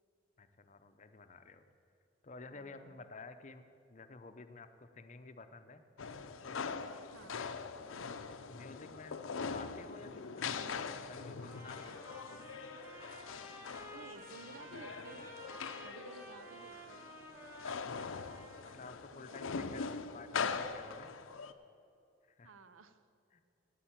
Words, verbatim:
अच्छा, normal veg बना रहे हो। तो जैसे अभी आपने बताया कि जैसे हॉबीज़ में आपको सिंगिंग भी पसंद है, हाँ। तो म्यूज़िक में गाते हो या फिर कभी कभी सुना भी देते हो? नहीं, सुनना भी होता है, कभी कभी गा भी लेती हूँ। मतलब आप तो फुल टाइम सिंगर हो, पार्ट टाइम नहीं कर रहे हो? हाँ।